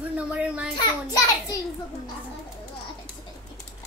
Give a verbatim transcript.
Nomor my phone.